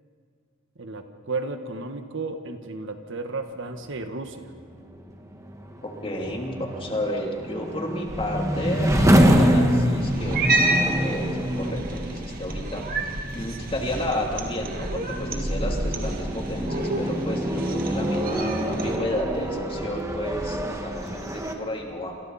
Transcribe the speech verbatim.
El acuerdo económico entre Inglaterra, Francia y Rusia. Ok, vamos a ver. Yo por mi parte, es que es correcto que existe ahorita. Estaría la A también, ¿no? Porque pues dice las tres grandes potencias, pero pues la misma ambigüedad de la excepción, pues las naciones de por ahí no van.